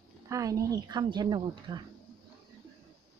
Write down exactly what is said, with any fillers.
ค่ายนี่คำชะโนดค่ะ